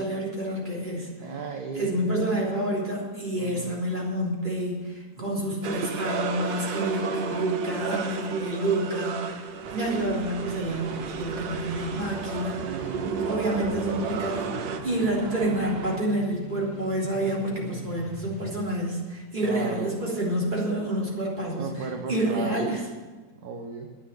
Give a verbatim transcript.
del terror, que es, Ay, es mi personaje favorita, y esa me la monté con sus tres armas, con mi Luca, mi Luca, me ayudaron a que se la máquina, obviamente es complicado, y la entrenar para tener el cuerpo esa vida, porque pues obviamente son personajes irreales, pues tienen unos, unos cuerpazos no, irreales.